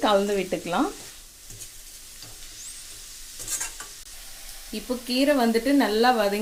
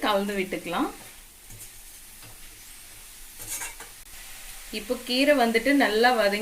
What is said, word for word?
கலந்து விட்டுக்கலாம். இப்போ கீரை வந்துட்டு நல்லா வதங்கி